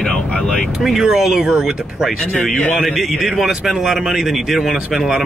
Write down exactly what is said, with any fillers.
You know, I like... I mean, you were all over with the price, too. Then, you yeah, wanted, then, you yeah. did want to spend a lot of money, then you didn't want to spend a lot of